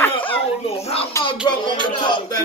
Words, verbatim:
I don't know how my grandma talk that.